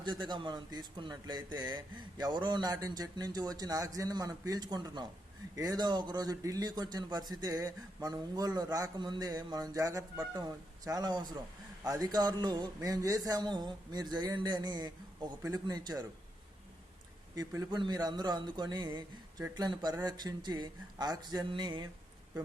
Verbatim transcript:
బాధ్యతగా మనం తీసుకున్నట్లయితే ఎవరో నాటిన చెట్టు నుంచి వచ్చిన ఆక్సిజన్ మనం పీల్చుకుంటున్నాం. ఏదో ఒకరోజు ఢిల్లీకి వచ్చిన పరిస్థితి మనం ఒంగోలులో రాకముందే మనం జాగ్రత్త పడటం చాలా అవసరం. అధికారులు మేము చేశాము మీరు చేయండి అని ఒక పిలుపునిచ్చారు. ఈ పిలుపుని మీరు అందరూ అందుకొని చెట్లను పరిరక్షించి ఆక్సిజన్ని